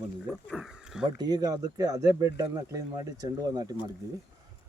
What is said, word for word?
ಬಂದಿದೆ. ಬಟ್ ಈಗ ಅದಕ್ಕೆ ಅದೇ ಬೆಡ್ಡನ್ನು ಕ್ಲೀನ್ ಮಾಡಿ ಚೆಂಡು ಹೂವು ನಾಟಿ ಮಾಡಿದ್ದೀವಿ.